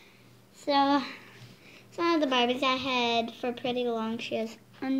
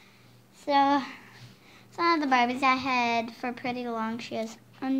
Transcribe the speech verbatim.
So, some of the Barbies I had for pretty long, she has